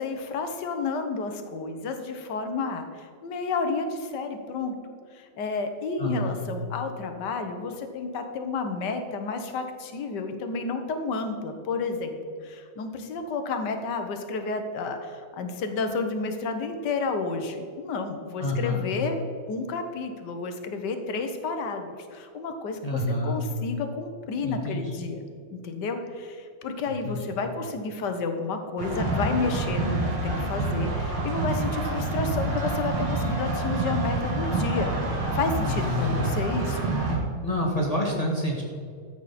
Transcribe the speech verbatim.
ir fracionando as coisas de forma a meia horinha de série, pronto. Eh, e em Aham. relação ao trabalho, você tentar ter uma meta mais factível e também não tão ampla. Por exemplo, não precisa colocar meta: "Ah, vou escrever a a a dissertação de mestrado inteira hoje". Não, vou Aham. escrever um capítulo, vou escrever três parágrafos. Uma coisa que você Aham. consiga cumprir naquele Entendi. dia, entendeu? Porque aí você vai conseguir fazer alguma coisa, vai mexer no que tem que fazer e não vai sentir frustração, porque você vai ter conseguido atingir a meta do dia. Faz sentido pra você isso? Não, faz bastante sentido.